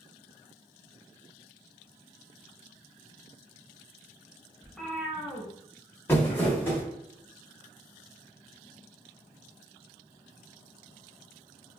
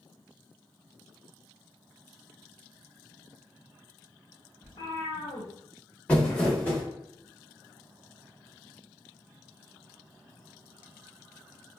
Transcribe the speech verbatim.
(no speech)